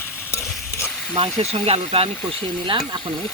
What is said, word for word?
মাংসের সঙ্গে আলুটা আমি কষিয়ে নিলাম, এখন আমি